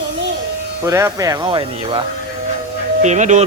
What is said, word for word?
ผู้ใดเอาแป้งมาไว้นี่วะขี่มาดู